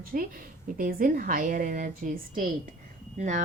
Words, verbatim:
it is in higher energy state. Now